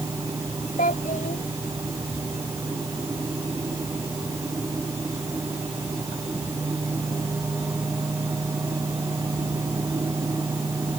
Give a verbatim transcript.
Daddy.